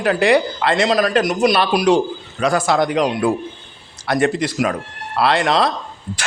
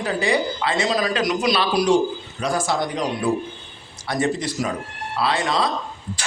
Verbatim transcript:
ఏంటంటే ఆయన ఏమన్నారంటే నువ్వు నాకుండు రథసారథిగా ఉండు అని చెప్పి తీసుకున్నాడు. ఆయన